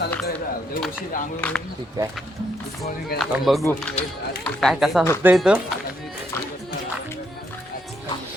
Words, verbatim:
ठीक आहे, बघू काय कसा होतं इथं.